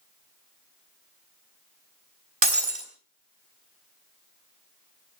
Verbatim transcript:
(no speech)